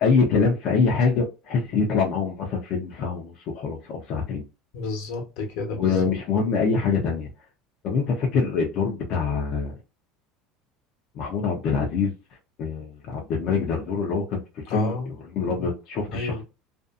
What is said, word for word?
اي كلام في اي حاجه بحيث يطلع معاهم مثلا فيلم ساعه ونص وخلاص او ساعتين، بالظبط كده، بالظبط. ومش مهم اي حاجه تانية. طب انت فاكر الدور بتاع محمود عبد العزيز في عبد الملك زرزور اللي هو كان في فيلم اه ابراهيم الابيض؟ شفت الشخص؟ ايوه.